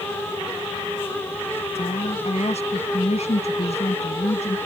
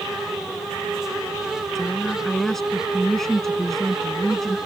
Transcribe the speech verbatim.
Journals, I ask your permission to present a region